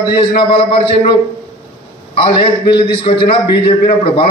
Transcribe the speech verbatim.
చేసిన బలపరిచిండ్రు. ఆ లేఖ బిల్లు తీసుకొచ్చిన బీజేపీని అప్పుడు